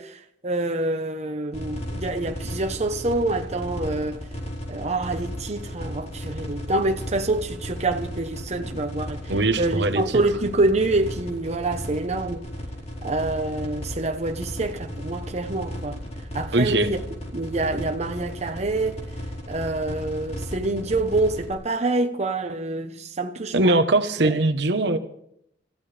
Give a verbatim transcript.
Heu, il y a il y a plusieurs chansons. Attends, heu, oh les titres, hein, oh purée, les non mais de toute façon tu tu regardes Whitney Houston, tu vas voir, Oui, je heu, les trouverai les chansons les titres. plus connues et puis voilà, c'est énorme. Heu, c'est la voix du siècle, hein, pour moi, clairement, quoi. Après oui, il y OK. a il y a il y a Maria Carey, heu, Céline Dion, bon, c'est pas pareil, quoi, heu, ça me touche Ah mais moins. encore Céline Dion, heu